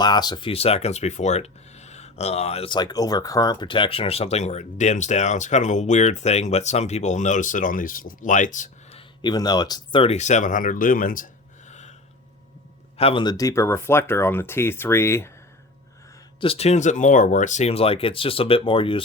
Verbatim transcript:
lasts a few seconds before it, uh, it's like over current protection or something where it dims down. It's kind of a weird thing, but some people notice it on these lights, even though it's thirty-seven hundred lumens. Having the deeper reflector on the T three just tunes it more, where it seems like it's just a bit more useful.